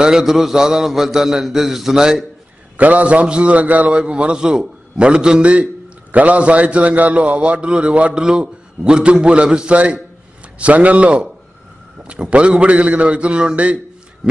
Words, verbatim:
తరగతులు సాధారణ ఫలితాన్ని నిర్దేశిస్తున్నాయి. కళా సాంస్కృతిక రంగాల వైపు మనసు మళ్లుతుంది. కళా సాహిత్య రంగాల్లో అవార్డులు, రివార్డులు, గుర్తింపు లభిస్తాయి. సంఘంలో పలుకుబడి కలిగిన వ్యక్తుల నుండి